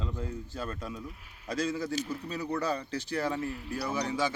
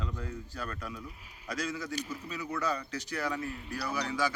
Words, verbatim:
నలభై నుంచి యాభై టన్నులు. అదేవిధంగా దీని కురికి మీను కూడా టెస్ట్ చేయాలని డిఓ గారు ఇందాక